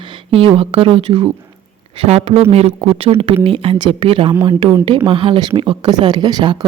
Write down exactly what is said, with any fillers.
ఈ ఒక్కరోజు షాప్లో మీరు కూర్చోండి పిన్ని అని చెప్పి రాము అంటూ ఉంటే మహాలక్ష్మి ఒక్కసారిగా షాక్